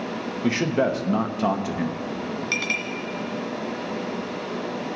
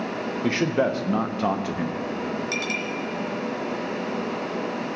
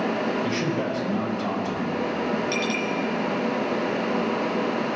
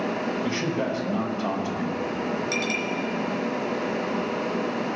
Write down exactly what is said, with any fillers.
We should bet not talk to him.